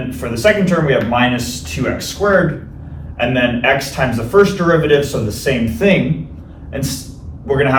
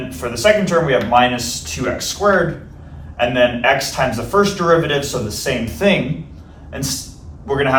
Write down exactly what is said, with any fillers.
For the second term, we have minus two x squared, and then x times the first derivative, so the same thing. And we're going to have